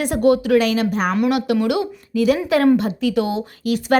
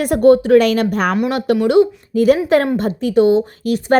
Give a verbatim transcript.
గోత్రుడైన బ్రాహ్మణోత్తముడు నిరంతరం భక్తితో ఈశ్వర